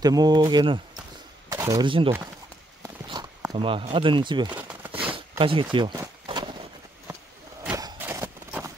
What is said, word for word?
대목에는 어르신도 아마 아드님 집에 가시겠지요.